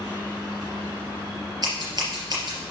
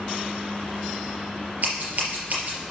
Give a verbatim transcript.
(no speech)